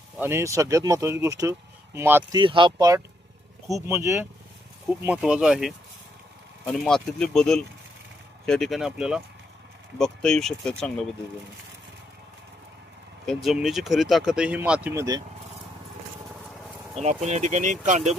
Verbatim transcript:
आणि सगळ्यात महत्त्वाची गोष्ट, माती हा पार्ट खूप म्हणजे खूप महत्त्वाचा आहे आणि मातीतले बदल या ठिकाणी आपल्याला बघता येऊ शकतात चांगल्या पद्धतीने. कारण जमिनीची खरी ताकद आहे ही मातीमध्ये. आणि आपण या ठिकाणी कांडे